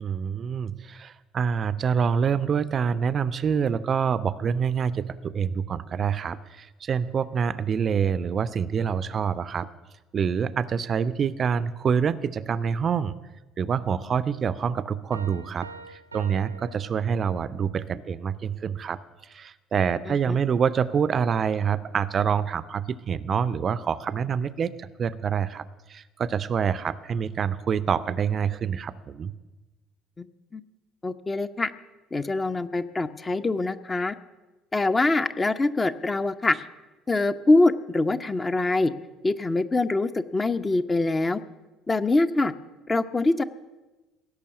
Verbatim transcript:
อืมอาจจะลองเริ่มด้วยการแนะนำชื่อแล้วก็บอกเรื่องง่ายๆเกี่ยวกับตัวเองดูก่อนก็ได้ครับเช่นพวกงานอดิเรกหรือว่าสิ่งที่เราชอบอะครับหรืออาจจะใช้วิธีการคุยเรื่องกิจกรรมในห้องหรือว่าหัวข้อที่เกี่ยวข้องกับทุกคนดูครับตรงเนี้ยก็จะช่วยให้เราอะดูเป็นกันเองมากยิ่งขึ้นครับแต่ถ้ายังอือฮึไม่รู้ว่าจะพูดอะไรครับอาจจะลองถามความคิดเห็นเนาะหรือว่าขอคำแนะนำเล็กๆจากเพื่อนก็ได้ครับก็จะช่วยอะครับให้มีการคุยต่อกันได้ง่ายขึ้นครับผม อืมโอเคเลยค่ะเดี๋ยวจะลองนำไปปรับใช้ดูนะคะแต่ว่าแล้วถ้าเกิดเราอะค่ะเผลอพูดหรือว่าทำอะไรที่ทำให้เพื่อนรู้สึกไม่ดีไปแล้วแบบเนี้ยค่ะเราควรที่จะ